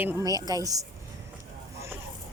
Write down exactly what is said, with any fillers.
Mamaya guys.